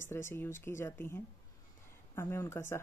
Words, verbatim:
इस तरह से यूज की जाती हैं, हमें उनका